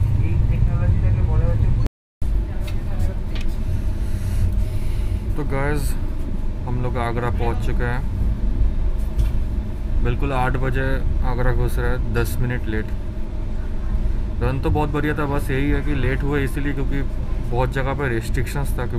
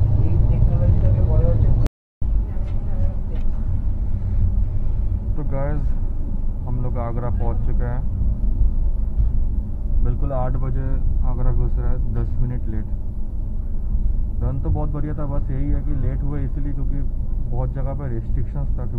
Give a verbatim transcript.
এই টেকনোলজিটাকে বলা হচ্ছে। तो गाइस हम लोग आगरा पहुंच चुके हैं, बिल्कुल आठ बजे आगरा घुस रहा है, दस मिनट लेट। रन तो बहुत बढ़िया था, बस यही है कि लेट हुए इसीलिए क्योंकि बहुत जगह पे रेस्ट्रिक्शंस था।